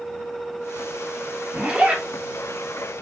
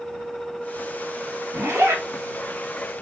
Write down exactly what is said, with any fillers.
(no speech)